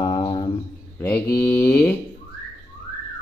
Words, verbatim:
Ready?